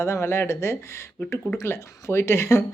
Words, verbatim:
அதான் விளையாடுது, விட்டு கொடுக்கல போயிட்டு